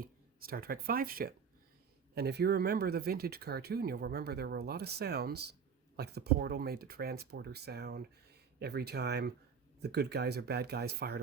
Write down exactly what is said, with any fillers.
Star Trek five ship. And if you remember the vintage cartoon, you'll remember there were a lot of sounds, like the portal made the transporter sound every time the good guys or bad guys fired